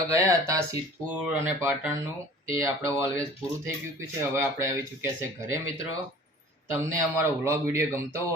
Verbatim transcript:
ગયા હતા સિદ્ધપુર અને પાટણનું, તે આપણે ઓલવેઝ પૂરું થઈ ચૂક્યું છે. હવે આપણે આવી ચૂક્યા છે ઘરે. મિત્રો, તમને અમારો વ્લોગ વિડીયો ગમતો